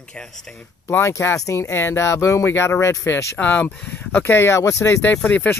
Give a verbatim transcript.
Casting. Blind casting, and uh, boom, we got a redfish. Um, okay, uh, what's today's date for the official?